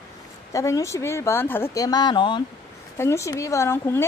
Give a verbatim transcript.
자, 백육십일 번 다섯 개 만 원. 백육십이 번은 국내